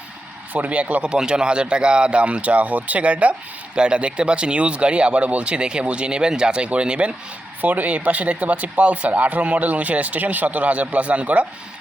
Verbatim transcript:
Four B এক লক্ষ পঞ্চান্ন হাজার টাকা দাম চা হচ্ছে গাড়িটা। গাড়িটা দেখতে পাচ্ছেন ইউজ গাড়ি, আবারও বলছি দেখে বুঝিয়ে নেবেন, যাচাই করে নেবেন। ফোর এই পাশে দেখতে পাচ্ছি পালসার আঠারো মডেল উনিশের রেজিস্ট্রেশন, সতেরো হাজার প্লাস রান করা।